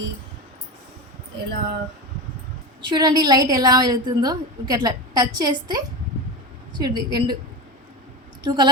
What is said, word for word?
ఎలా చూడండి లైట్ ఎలా వెలుగుతుందో. అట్లా టచ్ చేస్తే చూడండి రెండు టూ కలర్